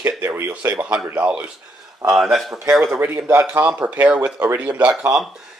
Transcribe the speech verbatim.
kit there where you'll save one hundred dollars. Uh, and that's prepare with iridium dot com, prepare with iridium dot com.